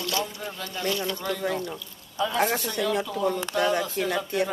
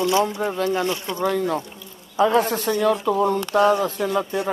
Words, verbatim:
Tu nombre, venga a nuestro reino. Hágase, Señor, tu voluntad, así en la tierra